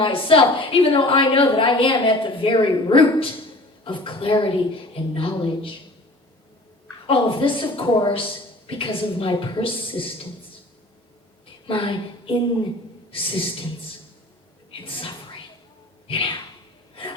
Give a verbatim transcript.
myself, even though I know that I am at the very root of clarity and knowledge. All of this, of course, because of my persistence, my insistence in suffering. You know,